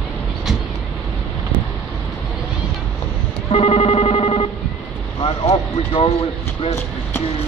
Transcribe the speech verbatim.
Right, off we go with the press machine.